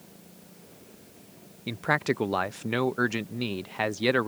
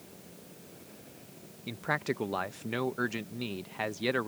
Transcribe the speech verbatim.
In practical life, no urgent need has yet arisen